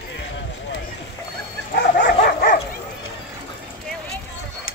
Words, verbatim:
(no speech)